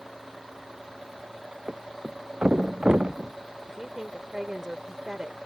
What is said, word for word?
Do you think the Kragans are pathetic?